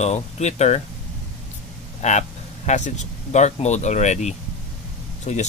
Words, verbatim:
So, Twitter app has its dark mode already. So you just